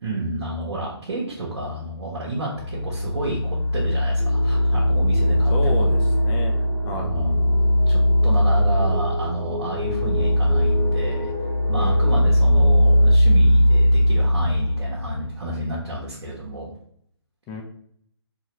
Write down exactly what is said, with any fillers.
うん、あの、ほら、ケーキとか、あの、ほら、今って結構すごい凝ってるじゃないですか。あの、お店で買っても。そうですね。はうん、ちょっとなかなか、あの、ああいう風にはいかないんで、まあ、あくまでその、趣味でできる範囲みたいな話話になっちゃうんですけれども、い。うん。